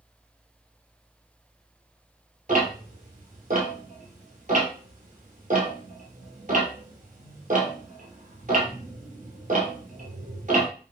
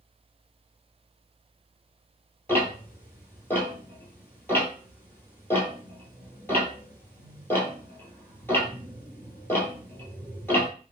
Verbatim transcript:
(no speech)